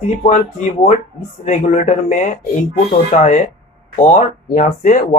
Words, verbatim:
three point three volt इस regulator में input होता है और यहाँ से